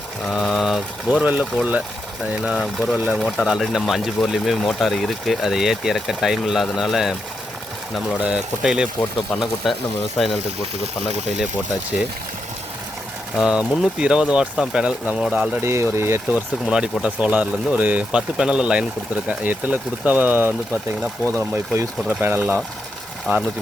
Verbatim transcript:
போர்வெல்லில் போடல, ஏன்னா போர்வெல்லில் motor already நம்ம அஞ்சு போர்லேயுமே மோட்டார் இருக்குது. அதை ஏற்றி இறக்க டைம் இல்லாதனால நம்மளோட குட்டையிலே போட்டோம். பண்ணக்குட்டை நம்ம விவசாய நிலத்துக்கு போட்டிருக்க பண்ணக்குட்டையிலே போட்டாச்சு. முந்நூற்றி இருபது வாட்ஸ் தான் பேனல். நம்மளோட ஆல்ரெடி ஒரு எட்டு வருஷத்துக்கு முன்னாடி போட்ட சோலார்லேருந்து ஒரு பத்து பேனலில் லைன் கொடுத்துருக்கேன். எட்டில் கொடுத்தா வந்து பார்த்திங்கன்னா போதும் நம்ம இப்போ யூஸ் பண்ணுற பேனல்லாம் அறுநூற்றி